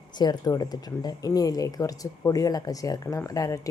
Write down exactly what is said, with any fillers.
ചേർത്ത് കൊടുത്തിട്ടുണ്ട്. ഇനി ഇതിലേക്ക് കുറച്ച് പൊടികളൊക്കെ ചേർക്കണം. ഒരു അര